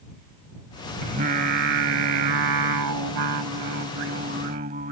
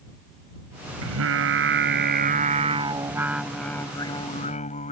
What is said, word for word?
(no speech)